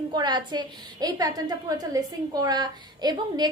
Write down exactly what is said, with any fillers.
করা আছে, এই প্যাটার্নটা পুরোটা লেসিং করা এবং নেক